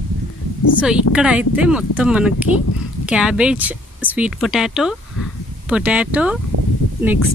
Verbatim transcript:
so ఇక్కడ అయితే మొత్తం మనకి cabbage, sweet potato, potato, next